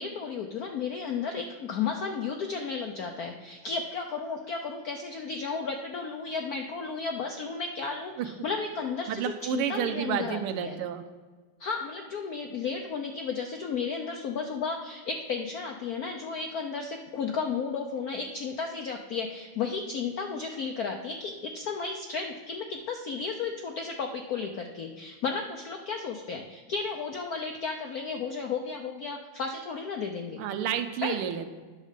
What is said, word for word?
Irritate हो रही होती हूँ ना, मेरे अंदर एक घमासान युद्ध चलने लग जाता है कि अब क्या करूँ, अब क्या करूँ, कैसे जल्दी जाऊँ, रैपिडो लूँ या मेट्रो लूँ या बस लूँ, मैं क्या लूँ? मतलब एक अंदर से जो मतलब पूरे चिंता मेरे अंदर जल्दीबाजी में आती है। रहते हो आप। हाँ, मतलब जो मे लेट होने की वजह से जो मेरे अंदर सुबह-सुबह एक टेंशन आती है ना, जो एक अंदर से खुद का मूड ऑफ होना, एक चिंता सी जागती है, वही चिंता मुझे फ़ील कराती है कि इट्स अ माई स्ट्रेंथ कि मैं कितना सीरियस हूँ एक छोटे से टॉपिक को लेकर के। वरना कुछ लोग क्या सोचते हैं कि अरे हो जाऊँगा लेट, क्या कर लेंगे, हो जाए हो गया, हो गया, फांसी थोड़ी ना दे देंगे, हाँ, लाइटली राइट? ले लेते हैं।